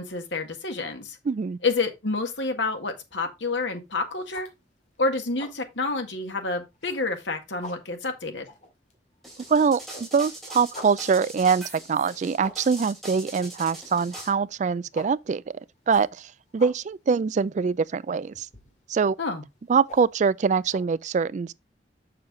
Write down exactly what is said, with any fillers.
influences their decisions? Mhm. Is it mostly about what's popular in pop culture? Or does new technology have a bigger effect on what gets updated? Well, both pop culture and technology actually have big impacts on how trends get updated, but they shape things in pretty different ways. So, Oh, pop culture can actually make certain